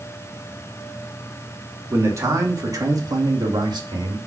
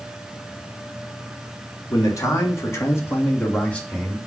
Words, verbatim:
When the time for transplanting the rice came,